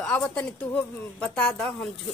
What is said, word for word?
अब तनी तू बता द हम